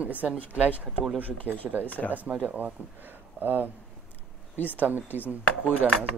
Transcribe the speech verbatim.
Ist ja nicht gleich katholische Kirche, da ist ja, ja. erstmal der Orden. Äh, wie ist da mit diesen Brüdern? Also